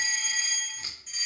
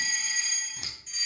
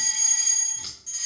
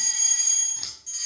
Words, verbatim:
(no speech)